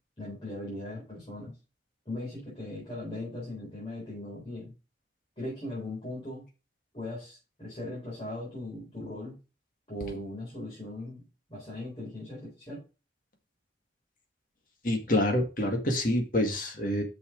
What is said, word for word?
la empleabilidad de personas. Tú me dices que te dedicas a las ventas en el tema de tecnología. ¿Crees que en algún punto puedas ser reemplazado tu, tu rol por una solución basada en inteligencia artificial? Y claro, claro que sí, pues eh,